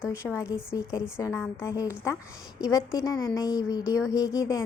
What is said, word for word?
ಸಂತೋಷವಾಗಿ ಸ್ವೀಕರಿಸೋಣ ಅಂತ ಹೇಳ್ತಾ ಇವತ್ತಿನ ನನ್ನ ಈ ವಿಡಿಯೋ ಹೇಗಿದೆ